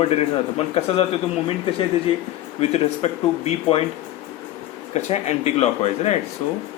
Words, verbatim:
Direction जातो. पण कसा जातो तो मुवमेंट कशी आहे त्याची with respect to be point कशा अँटी क्लॉकवाईज राईट. सो